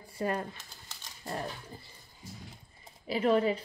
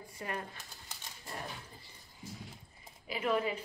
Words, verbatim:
It's uh, uh, eroded